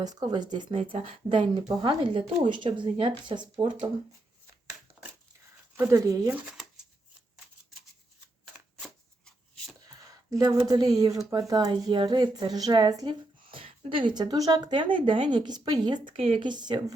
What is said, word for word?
обов'язково здійсниться. День непоганий для того, щоб зайнятися спортом. Водолії. Для водоліїв випадає рицар жезлів. Дивіться, дуже активний день, якісь поїздки, якісь